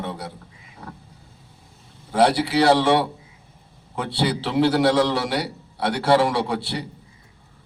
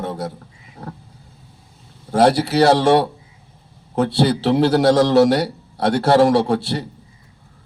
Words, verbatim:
గారు రాజకీయాల్లో వచ్చి తొమ్మిది నెలల్లోనే అధికారంలోకి వచ్చి